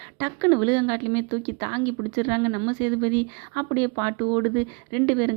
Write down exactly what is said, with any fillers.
டக்குன்னு விழுகங்காட்டிலுமே தூக்கி தாங்கி பிடிச்சிடுறாங்க நம்ம சேதுபதி. அப்படியே பாட்டு ஓடுது. ரெண்டு பேரும்